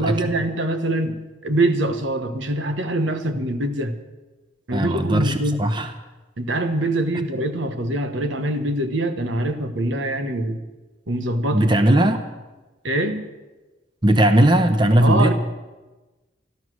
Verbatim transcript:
أكيد. مثلا انت مثلا بيتزا قصادك، مش هت- هتحرم نفسك من البيتزا؟ ما ما البيتزا دي اقدرش بالنسبة لك، بصراحة. انت عارف البيتزا دي طريقتها فظيعه، طريقه عمل البيتزا ديت انا عارفها كلها يعني و- ومظبطها. بتعملها؟ ايه؟ بتعملها بتعملها في اه. البيت؟